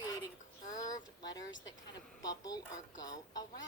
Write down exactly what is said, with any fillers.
creating curved letters that kind of bubble or go around.